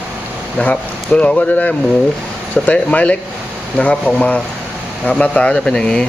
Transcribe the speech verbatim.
นะครับแล้วเราก็จะได้หมูสเต๊ะไม้เล็กนะครับออกมานะครับหน้าตาจะเป็นอย่างนี้